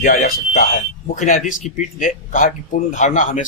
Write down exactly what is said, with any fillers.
दिया जा सकता है। मुख्य न्यायाधीश की पीठ ने कहा कि पूर्ण धारणा हमें